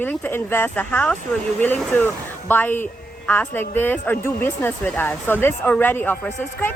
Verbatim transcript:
Willing to invest a house? Will you willing to buy us like this or do business with us? So this already offers. Subscribe